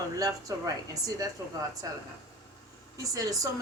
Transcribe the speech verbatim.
from left to right. And see, that's what God telling her. He said there's so